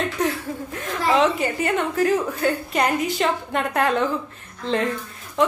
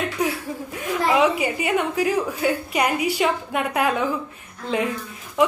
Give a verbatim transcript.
Okay ടിയ നമുക്കൊരു candy shop നടത്താലോ അല്ലേ?